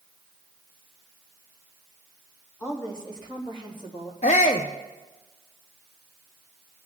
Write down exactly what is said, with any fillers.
All this is comprehensible. Hey!